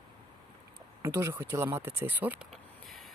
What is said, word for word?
Дуже хотіла мати цей сорт.